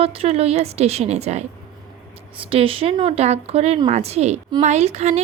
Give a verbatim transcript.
পত্র লইয়া স্টেশনে যায়। স্টেশন ও ডাকঘরের মাঝে মাইল খানেক